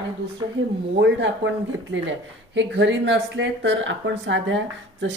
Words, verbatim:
आणि दुसरं हे मोल्ड आपण घेतलेले आहे, हे घरी नसले तर आपण साध्या जशा